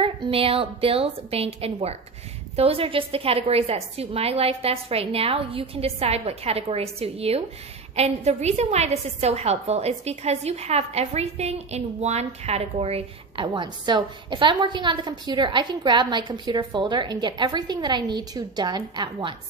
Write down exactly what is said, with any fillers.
mail, bills, bank, and work. Those are just the categories that suit my life best right now. You can decide what categories suit you. And the reason why this is so helpful is because you have everything in one category at once. So if I'm working on the computer, I can grab my computer folder and get everything that I need to done at once.